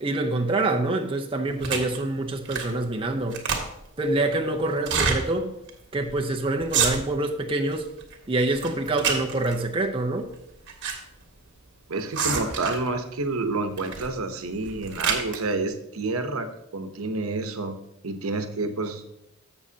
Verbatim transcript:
y lo encontraras, ¿no? Entonces también pues allá son muchas personas minando. Tendría que no correr el secreto, que pues se suelen encontrar en pueblos pequeños y ahí es complicado que no corra el secreto, ¿no? Es que como tal, no es que lo encuentras así en algo, o sea, es tierra que contiene eso y tienes que pues